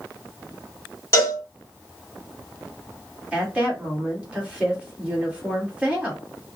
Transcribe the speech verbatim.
At that moment, a fifth uniform failed.